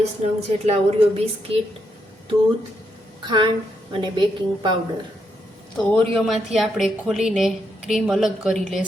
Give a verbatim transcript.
વીસ નંગ જેટલા ઓરિયો બિસ્કિટ, દૂધ, ખાંડ અને બેકિંગ પાવડર. તો ઓરિયોમાંથી આપણે ખોલીને ક્રીમ અલગ કરી લેશું.